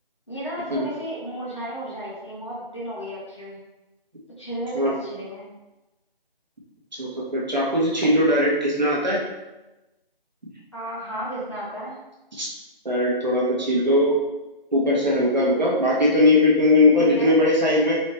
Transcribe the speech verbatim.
ये ना बिल्कुल। थोड़ी सी मुरझाई मुरझाई सी है, बहुत दिन हो गई रखी हुई। तो छिलने में कैसे छिलेंगे? अच्छा तो फिर चाकू से छीलो डायरेक्ट, घिसना आता है? आ, हाँ घिसना आता है। डायरेक्ट थोड़ा सा छील लो, ऊपर से हल्का हल्का, बाकी तो नहीं बिल्कुल भी ऊपर, ठीक है। जितने बड़े साइज में